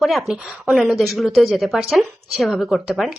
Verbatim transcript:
পরে আপনি অন্যান্য দেশগুলোতেও যেতে পারছেন, সেভাবে করতে পারেন।